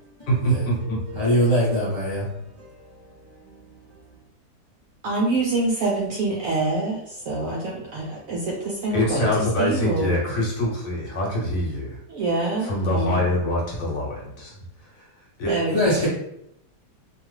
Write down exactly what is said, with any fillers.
How do you like that, Maria? I'm using seventeen Air, so I don't. I, is it the same? It sounds amazing, or? Yeah, crystal clear. I could hear you. Yeah. From the high end right to the low end. Yeah. You guys